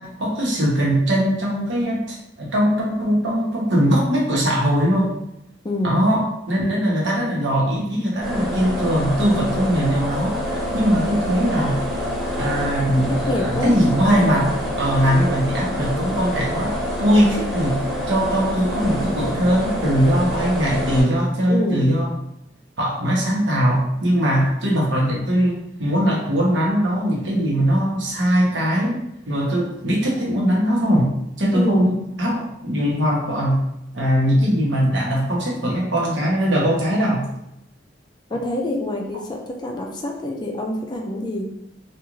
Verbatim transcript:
có cái sự cạnh tranh trong cái trong trong trong trong, trong từng góc ngách của xã hội luôn. Ừ. Đó nên nên là người ta rất là giỏi, ý chí người ta rất là kiên cường, tôi vẫn không nhận điều đó, nhưng mà tôi thấy là à, cái gì có hai mặt. Ờ làm như vậy thì áp lực của con trẻ quá, ôi cho con tôi có một cái tuổi thơ tự do bay nhảy, tự do chơi, tự do họ nói sáng tạo, nhưng mà tôi đọc là để tôi muốn là muốn đánh nó những cái gì mà nó sai cái, rồi tôi biết thích thì muốn đánh nó không, chứ tôi không áp dụng hoàn toàn à, những cái gì mà đã đọc trong sách của các con cái nó đều con cái đâu. Và thế thì ngoài cái sở thích là đọc sách ấy, thì ông sẽ làm cái gì?